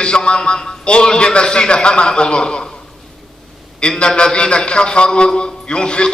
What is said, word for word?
zaman ol demesiyle hemen olur. İnnellezîne keferû yunfikûn